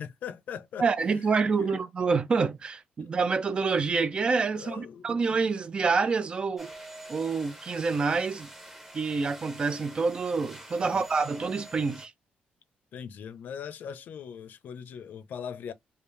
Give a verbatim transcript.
É, rituais do, do- do- da metodologia aqui é, são reuniões diárias ou, ou quinzenais que acontecem todo, toda rodada, todo sprint. Entendi, mas acho, acho a escolha de o palavreado.